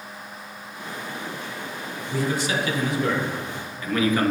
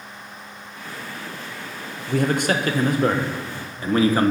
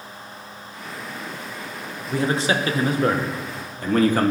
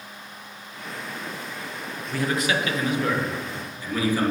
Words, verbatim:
We have accepted him as birth, and when you come